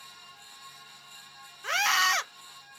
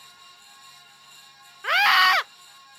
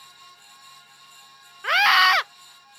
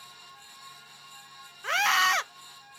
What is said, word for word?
(no speech)